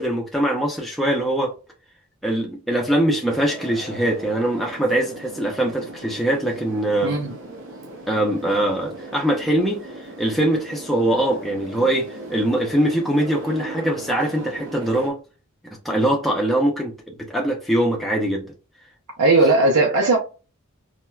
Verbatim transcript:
المجتمع المصري شويه، اللي هو ال... الافلام مش ما فيهاش كليشيهات. يعني انا من احمد عز تحس الافلام بتاعته كليشيهات، لكن آم، مم. آم، آه، احمد حلمي الفيلم تحسه هو اه يعني اللي هو ايه الم- الفيلم فيه كوميديا وكل حاجه، بس عارف انت الحته الدراما الط- اللي هو الط- اللي هو ممكن ت- بتقابلك في يومك عادي جدا. ايوه، لا زي اسف.